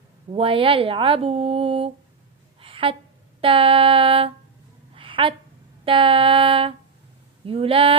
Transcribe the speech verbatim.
ويلعبوا حتى حتى يلاقوا